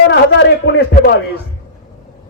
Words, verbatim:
दोन हजार एकोणीस ते बावीस